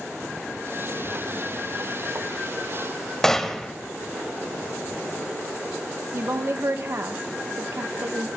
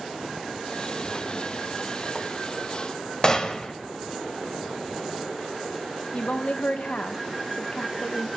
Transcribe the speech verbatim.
You've only heard half of Capital Info.